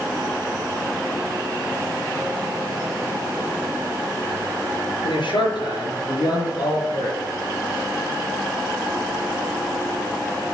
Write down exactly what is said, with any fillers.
In a short time, the young all perish.